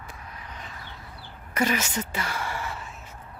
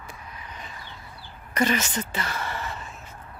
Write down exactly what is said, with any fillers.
Красота.